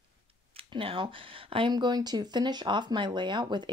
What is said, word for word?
Now, I am going to finish off my layout with